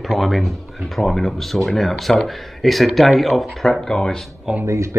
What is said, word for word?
priming and priming up and sorting out. So it's a day of prep, guys, on these